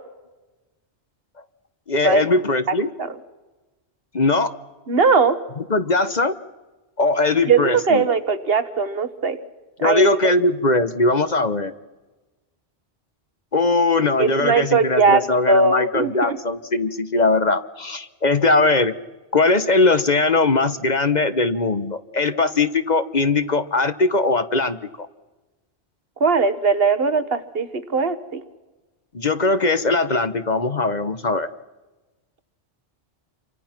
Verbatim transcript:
Yeah, Elvis Presley. No. No. Michael Jackson o Elvis Yo Presley. Yo digo que es Michael Jackson, no sé. Yo Ay, digo que es Elvis Presley, vamos a ver. Oh, no, yo creo Michael que sí tienes razón, era Michael Jackson, sí, sí, sí, la verdad. Este, a ver, ¿cuál es el océano más grande del mundo? ¿El Pacífico, Índico, Ártico o Atlántico? ¿Cuál es? ¿Verdad? Yo creo que el Pacífico es así. Yo creo que es el Atlántico, vamos a ver, vamos a ver.